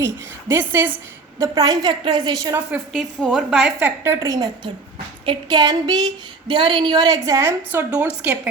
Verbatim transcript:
This is the prime factorization of fifty-four by factor tree method. It can be there in your exam, so don't skip it.